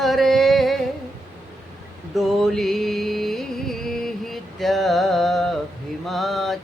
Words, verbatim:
रे डोली त्या भीमा